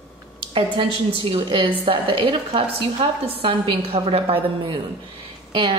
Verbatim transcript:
attention to is that the Eight of Cups, you have the sun being covered up by the moon. And